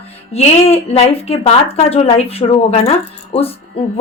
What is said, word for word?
ये लाइफ के बाद का जो लाइफ शुरू होगा ना, उस